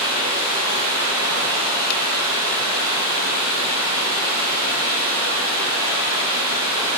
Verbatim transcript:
(no speech)